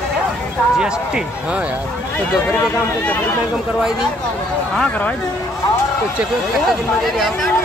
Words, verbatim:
GST? हाँ यार, तो दोपहर के काम को दोपहर में कम करवाई दी। हाँ करवाई दी। तो चेक कैसे दिन में दे दिया?